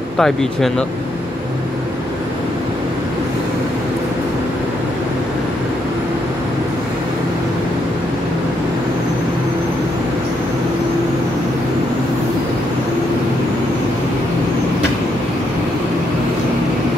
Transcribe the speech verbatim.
代币圈了。